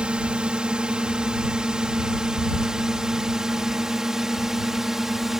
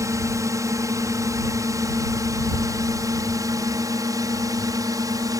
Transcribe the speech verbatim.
(no speech)